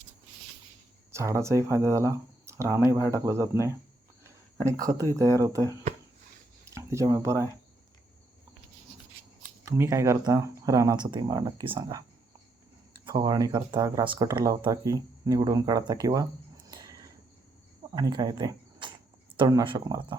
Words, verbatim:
झाडाचाही फायदा झाला, रानही बाहेर टाकलं जात नाही आणि खतही तयार होतं आहे, त्याच्यामुळे बरं आहे. तुम्ही काय करता रानाचं ते मला नक्की सांगा. फवारणी करता, ग्रास कटर लावता की निवडून काढता, किंवा आणि काय ते तणनाशक मारता.